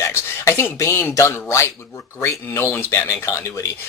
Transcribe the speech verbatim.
decks. I think Bane done right would work great in Nolan's Batman continuity.